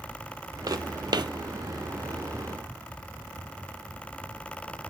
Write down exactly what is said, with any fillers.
(no speech)